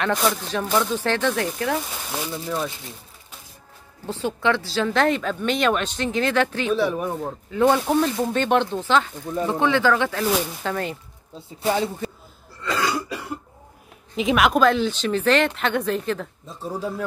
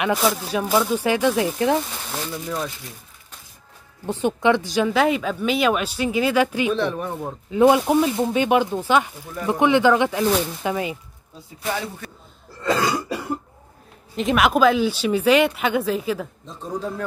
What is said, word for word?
انا كارديجان برضو ساده زي كده بقول مية وعشرين. بصوا الكارديجان ده يبقى ب مية وعشرين جنيه. ده تريكو كل الوانه برضو اللي هو الكم البومبي برضو صح بكل درجات الوانه. تمام بس كفايه عليكم كده. نيجي معاكم بقى للشميزات حاجه زي كده. ده الكارو ده